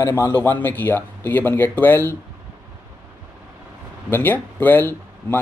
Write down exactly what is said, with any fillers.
मैंने मान लो वन में किया तो ये बन गया ट्वेल्व, बन गया ट्वेल्व